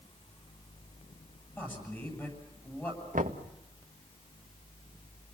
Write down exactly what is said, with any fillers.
Possibly, but what...